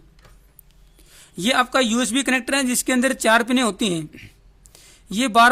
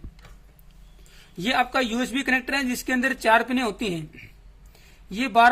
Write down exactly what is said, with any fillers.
ये आपका USB connector है जिसके अंदर चार पिनें होती हैं। ये बार